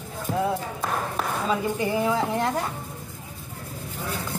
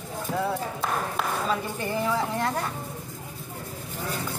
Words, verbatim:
Naman yung tingin nyo nga sa?